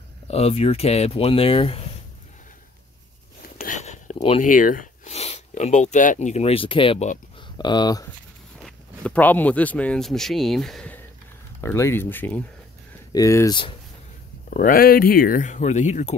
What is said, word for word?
of your cab. One there, one here. You unbolt that and you can raise the cab up. Uh, the problem with this man's machine, or lady's machine, is right here where the heater cord